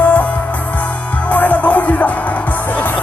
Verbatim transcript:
我来个东西的。